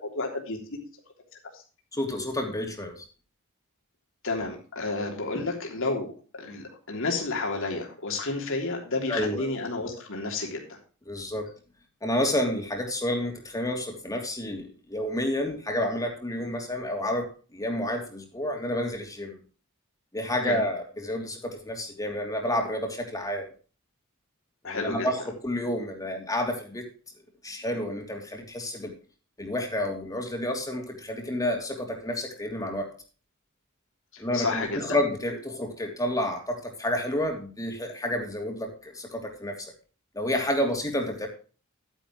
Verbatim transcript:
الموضوع ده بيزيد ثقتك في نفسك. صوت صوتك بعيد شوية بس. تمام، آآ باقول لك لو ال الناس اللي حواليّا واثقين فيّا، ده أيوه، بيخلّيني أنا واثق من نفسي جدًا. بالضبط. أنا مثلًا الحاجات الصغيرة اللي ممكن تخلّيني أثق في نفسي يوميًا، حاجة باعملها كل يوم مثلًا أو عدد أيام معيّن في الأسبوع، إن أنا بانزل الgym. دي حاجة حلو، بتزوّد لي ثقتي في نفسي جامد، لإن أنا بالعب رياضة بشكل عام. إن حلو أنا باخرج جدًا. كل يوم، ال القعدة في البيت مش حلوة، إن أنت بتخلّيك تحس بال بالوحدة أو العُزلة دي أصلًا ممكن تخلّيك إن ثقتك في نفسك تقل مع الوقت. إنما صح لمّا بتخرج جدًا. بت تخرج تطلّع طاقتك في حاجة حلوة، دي ح حاجة بتزوّد لك ثقتك في نفسك، لو هي حاجة بسيطة أنت بتعملها